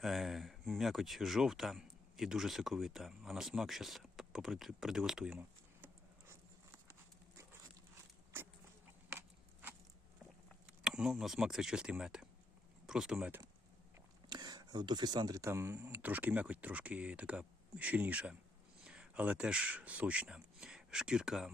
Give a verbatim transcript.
Е, м'якоть жовта і дуже соковита. А на смак зараз продегустуємо. Ну, на смак це чистий мед. Просто мед. До фісандри там трошки м'якоть, трошки така щільніша, але теж сочна. Шкірка